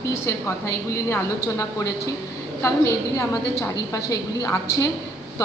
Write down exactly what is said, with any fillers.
পিসের কথা এগুলি নিয়ে আলোচনা করেছি, কারণ এগুলি আমাদের চারিপাশে এগুলি আছে।